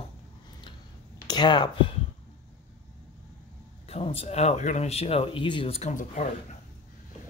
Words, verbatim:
cap comes out. Here, let me show you how easy this comes apart.